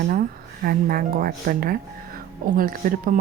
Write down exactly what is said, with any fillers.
நான் hand mango add பண்ணுறேன். உங்களுக்கு விருப்பமாக